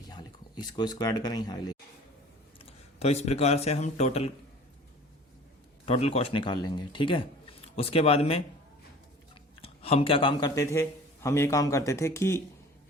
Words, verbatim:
यहाँ लिखो, इसको इसको ऐड करें, यहाँ लिखो। तो इस प्रकार से हम टोटल टोटल कॉस्ट निकाल लेंगे, ठीक है। उसके बाद में हम क्या काम करते थे, हम ये काम करते थे कि